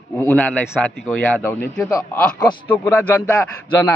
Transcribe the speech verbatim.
उनीहरूलाई साथीको याद आउने त्यो त कस्तो कुरा जनता जना